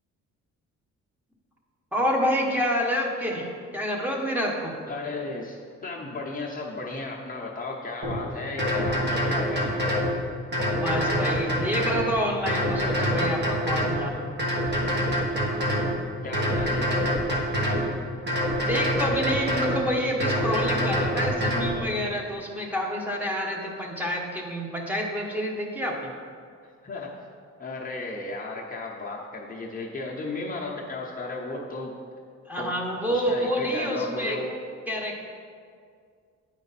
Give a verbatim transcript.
और भाई क्या हाल है आपके? क्या कर रहे हो इतनी रात को? अरे सब बढ़िया सब बढ़िया। अपना बताओ क्या बात है, इतनी रात को याद कैसे किया? बस भाई देख रहा था ऑनलाइन तो सोचा भाई आपको कॉल मिला लूं। क्या ऑनलाइन देख रहे थे? देख तो अभी नहीं, मतलब वही अभी स्क्रॉलिंग कर रहा था ऐसे मीम वगैरह, तो उसमें काफी सारे आ रहे थे पंचायत के मीम। पंचायत वेब सीरीज देखी आपने? अरे यार क्या बात कर दी। ये जो कि- जो मीम आ रहा था क्या उसका? अरे वो तो अब हाँ वो उसका वो एक ही नहीं है डायलॉग उसमें बोलो। कैरेक्टर